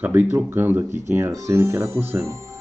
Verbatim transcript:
Acabei trocando aqui quem era Sêneca, que era Cossênio.